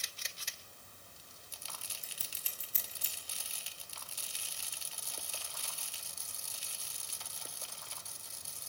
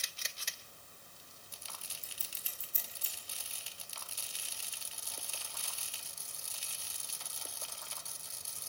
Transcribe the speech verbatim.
(no speech)